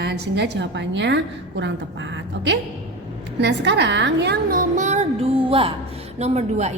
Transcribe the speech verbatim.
sehingga jawabannya kurang tepat. Oke? Nah, sekarang yang nomor dua. Nomor dua